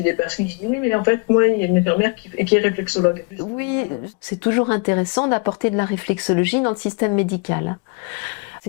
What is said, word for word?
Des personnes qui disent oui, mais en fait, moi, il y a une infirmière qui, qui est réflexologue. Oui, c'est toujours intéressant d'apporter de la réflexologie dans le système médical.